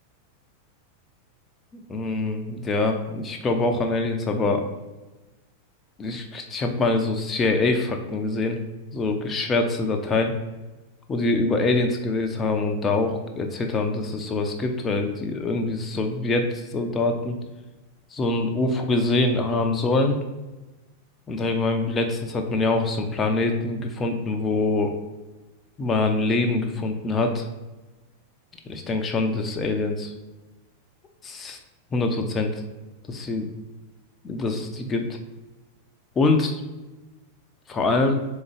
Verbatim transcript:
Mm, ja, ich glaube auch an Aliens, aber ich, ich habe mal so C I A-Fakten gesehen, so geschwärzte Dateien, wo die über Aliens geredet haben und da auch erzählt haben, dass es sowas gibt, weil die irgendwie Sowjetsoldaten so ein U F O gesehen haben sollen. Und allgemein letztens hat man ja auch so einen Planeten gefunden, wo man Leben gefunden hat. Ich denke schon, dass Aliens hundert Prozent, dass sie, dass es die gibt. Und vor allem